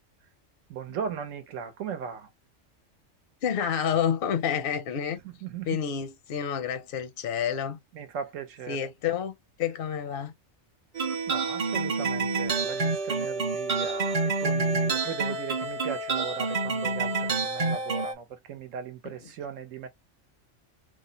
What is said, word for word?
Buongiorno Nicla, come va? Ciao, bene, benissimo, grazie al cielo. Mi fa Sì, piacere. e tu? Te come va? No, assolutamente la giusta energia e poi, poi devo dire che mi piace lavorare quando gli altri non lavorano perché mi dà l'impressione di me.